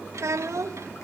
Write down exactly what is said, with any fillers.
Mami.